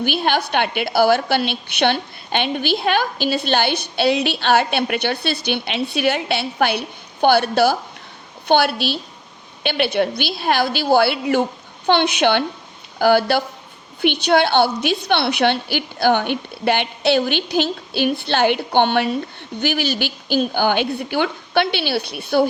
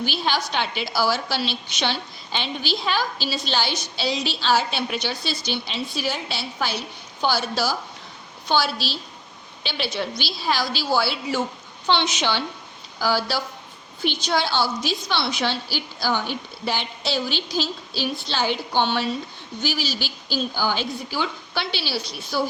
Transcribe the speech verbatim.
we have started our connection and we have initialized L D R temperature system and serial tank file for the for the temperature. We have the void loop function. Uh, the feature of this function it uh, it that everything in slide command we will be in, uh, execute continuously. So